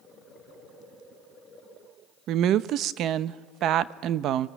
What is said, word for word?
Remove the skin, fat, and bone.